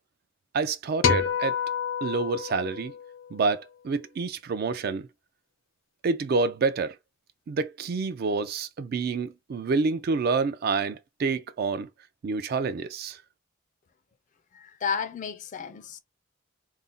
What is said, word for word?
I started at lower salary, but with each promotion, it got better. The key was being willing to learn and take on new challenges. That makes sense.